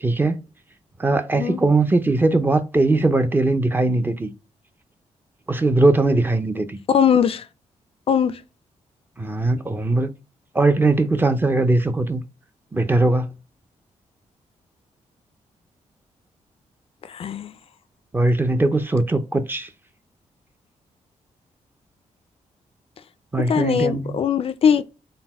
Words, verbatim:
ठीक है. अ, ऐसी हम्म। कौन सी चीज है जो बहुत तेजी से बढ़ती है लेकिन दिखाई नहीं देती, उसकी ग्रोथ हमें दिखाई नहीं देती. उम्र। उम्र। हाँ, उम्र. ऑल्टरनेटिव कुछ आंसर अगर दे सको तो बेटर होगा. ऑल्टरनेटिव कुछ सोचो कुछ. पता नहीं, ऑल्टरनेटिव. उम्र ठीक।